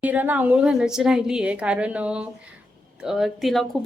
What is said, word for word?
किरण आंघोळ घालायची राहिली आहे कारण तिला खूप